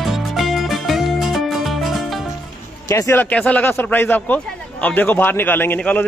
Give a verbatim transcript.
कैसे लगा कैसा लगा सरप्राइज आपको? अब देखो बाहर निकालेंगे, निकालो।